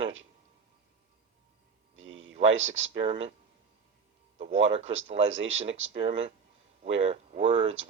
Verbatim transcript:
the rice experiment, the water crystallization experiment, where words